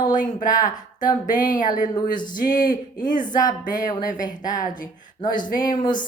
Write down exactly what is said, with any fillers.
lembrar também, aleluia, de Isabel, não é verdade? Nós vemos